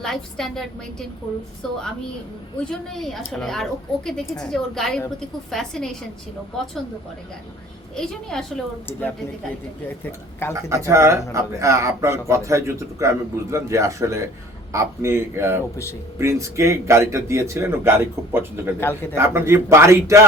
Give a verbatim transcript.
Life standard maintain করুক। So আমি ওই জন্যই আসলে আর ওকে দেখেছি যে ওর গাড়ির প্রতি খুব ফ্যাসিনেশন ছিল, পছন্দ করে গাড়ি, এই জন্যই আসলে ওর বার্থডেতে গাড়ি। আচ্ছা, আপনার কথায় যতটুকু আমি বুঝলাম যে আসলে আপনি প্রিন্সকে গাড়িটা দিয়েছিলেন, ও গাড়ি খুব পছন্দ করে। আপনার যে বাড়িটা